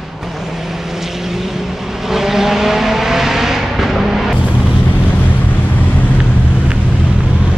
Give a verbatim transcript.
(no speech)